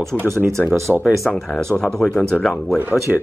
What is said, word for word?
好处就是你整个手背上抬的时候，它都会跟着让位，而且